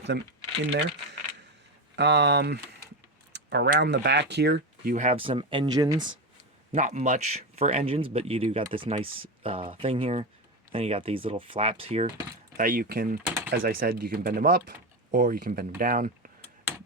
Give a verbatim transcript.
them in there. Um, around the back here, you have some engines. Not much for engines, but you do got this nice uh, thing here. Then you got these little flaps here that you can, as I said, you can bend them up or you can bend them down.